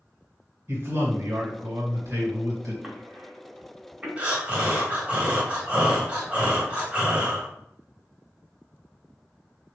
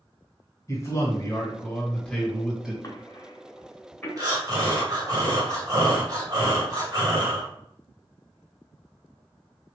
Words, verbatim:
He flung the article on the table with the...